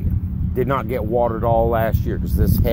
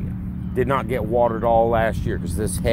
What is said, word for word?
did not get watered all last year because this